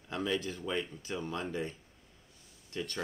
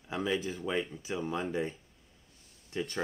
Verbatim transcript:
I may just wait until Monday to try.